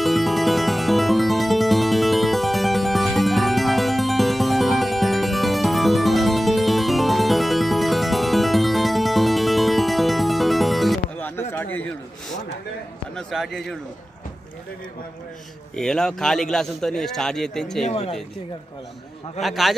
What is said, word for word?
అన్న స్టార్ట్ చేసాడు ఎలా ఖాళీ గ్లాసులతో స్టార్ట్ చేస్తే చేయకపోతే